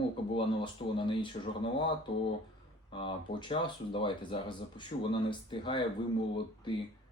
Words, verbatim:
Помилка була налаштована на інші журнала, то а, по часу, давайте зараз запущу, вона не встигає вимолоти